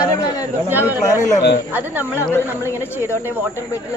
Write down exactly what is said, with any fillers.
അത് നമ്മൾ നമ്മളിങ്ങനെ ചെയ്തോട്ടെ വാട്ടർ ബെഡിൽ